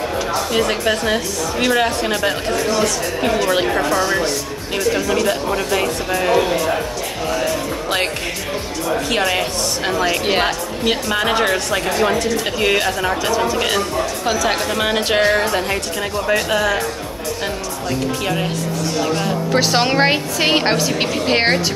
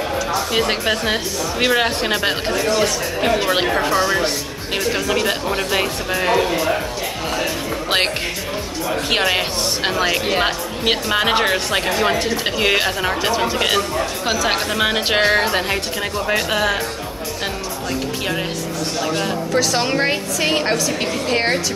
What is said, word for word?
music business. We were asking a bit because most people were like performers. He was giving me a bit more advice about like P R S and like yeah. ma managers. Like if you wanted, if you as an artist want to get in contact with a manager, then how to kind of go about that, and like P R S and stuff like that. For songwriting, I would say be prepared to